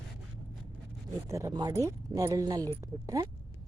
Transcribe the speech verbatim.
ಈ ಥರ ಮಾಡಿ ನೆರಳಿನಲ್ಲಿ ಇಟ್ಬಿಟ್ರೆ